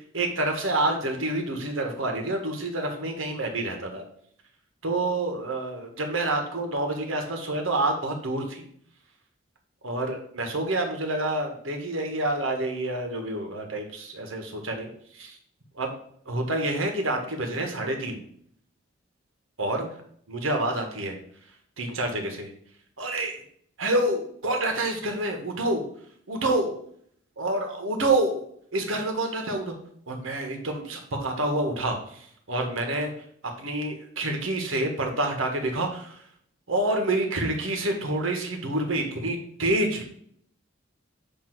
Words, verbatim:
एक तरफ से आग जलती हुई दूसरी तरफ को आ रही थी और दूसरी तरफ में ही कहीं मैं भी रहता था। तो अ, जब मैं रात को नौ बजे के आस-पास सोया तो आग बहुत दूर थी और मैं सो गया, मुझे लगा देखी जाएगी, आग आ जाएगी या जो भी होगा टाइप्स, ऐसे सोचा नहीं। अब होता ये है कि रात के बज रहे हैं साढ़े तीन और मुझे आवाज़ आती है तीन चार जगह से, "अरे! हेलो! कौन रहता है इस घर में? उठो! उठो! और उठो! इस घर में कौन रहता है? उठो!" और मैं एकदम सकपकाता हुआ उठा और मैंने अपनी खिड़की से पर्दा हटा के देखा और मेरी खिड़की से थोड़ी-सी दूर पे इतनी तेज